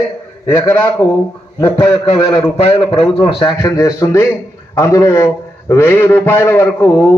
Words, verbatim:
ఎకరాకు ముప్పై ఒక్క వేల రూపాయలు ప్రభుత్వం శాంక్షన్ చేస్తుంది. అందులో వెయ్యి రూపాయల వరకు